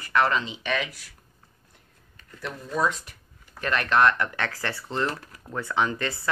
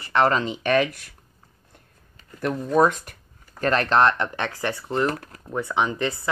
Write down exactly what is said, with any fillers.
out on the edge. The worst that I got of excess glue was on this side.